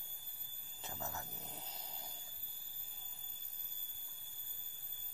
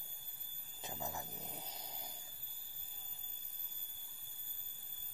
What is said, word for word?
Coba lagi.